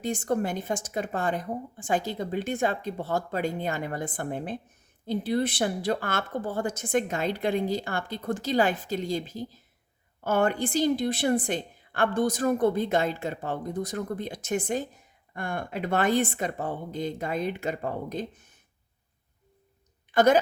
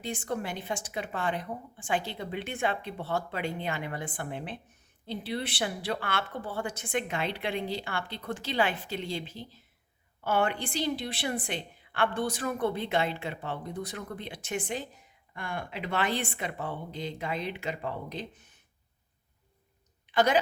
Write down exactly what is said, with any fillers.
Abilities को manifest कर पा रहे हो। साइकिक एबिलिटीज़ आपकी बहुत बढ़ेंगी आने वाले समय में। इंट्यूशन जो आपको बहुत अच्छे से गाइड करेंगी आपकी खुद की लाइफ के लिए भी, और इसी इंट्यूशन से आप दूसरों को भी गाइड कर पाओगे, दूसरों को भी अच्छे से एडवाइस कर पाओगे, गाइड कर पाओगे। अगर